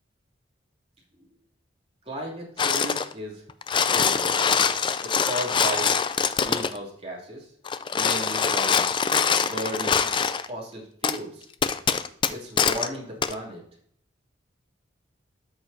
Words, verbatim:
Climate change is it's caused by greenhouse gases, mainly from burning fossil fuels. It's warming the planet.